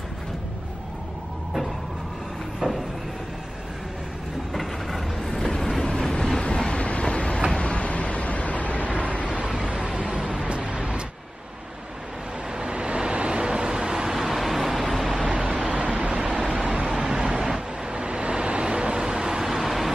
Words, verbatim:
(no speech)